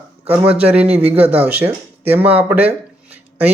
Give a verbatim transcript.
કર્મચારીની વિગત આવશે. તેમાં આપણે